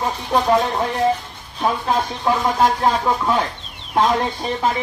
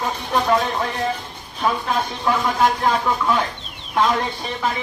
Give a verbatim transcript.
কথিত দলের হয়ে সন্ত্রাসী কর্মকাণ্ডে আটক হয় তাহলে সেই বাড়ি